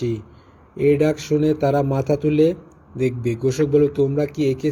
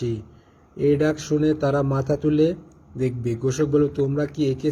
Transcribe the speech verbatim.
এই ডাক শুনে তারা মাথা তুলে দেখবে। ঘোষক বলল, তোমরা কি একে